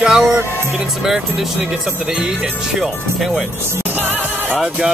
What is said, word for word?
shower, get in some air conditioning, get something to eat, and chill. Can't wait. I've got